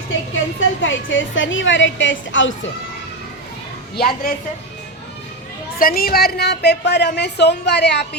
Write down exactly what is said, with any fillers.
Cancel થાય છે, શનિવારે ટેસ્ટ આવશે. યાદ રહેશે? શનિવારના પેપર અમે સોમવારે આપી